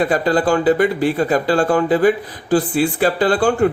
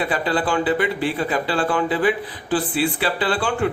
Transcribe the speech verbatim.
capital account debit, B का capital account debit, to seize capital account, to